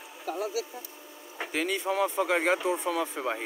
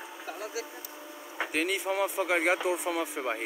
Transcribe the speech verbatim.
Den ich vom Verkehr, ja, dort vom Verkehr.